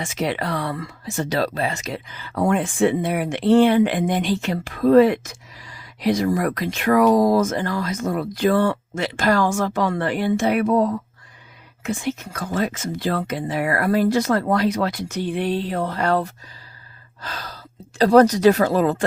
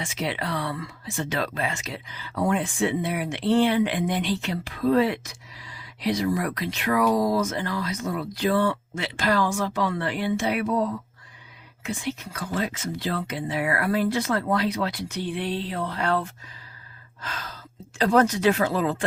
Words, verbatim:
basket. Um, it's a duck basket. I want it sitting there in the end, and then he can put his remote controls and all his little junk that piles up on the end table, because he can collect some junk in there. I mean, just like while he's watching T V, he'll have a bunch of different little things.